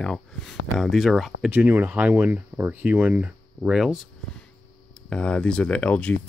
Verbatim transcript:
Now, uh, these are genuine Hywin or Hewin rails. Uh, these are the L G